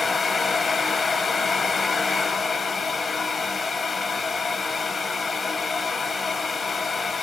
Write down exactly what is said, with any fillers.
(no speech)